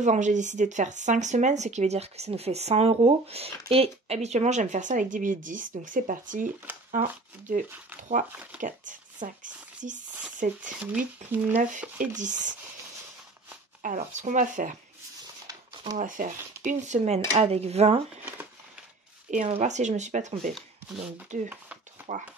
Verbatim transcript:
novembre, j'ai décidé de faire cinq semaines, ce qui veut dire que ça nous fait cent euros. Et habituellement, j'aime faire ça avec des billets de dix. Donc c'est parti. un, deux, trois, quatre, cinq, six, sept, huit, neuf et dix. Alors, ce qu'on va faire, on va faire une semaine avec vingt. Et on va voir si je ne me suis pas trompée. Donc deux, trois,